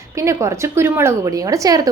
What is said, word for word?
പിന്നെ കുറച്ച് കുരുമുളക് പൊടിയും കൂടെ ചേർത്ത്